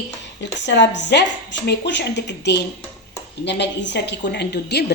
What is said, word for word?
الكسره بزاف باش ما يكونش عندك الدين، انما الانسان كيكون عنده الدين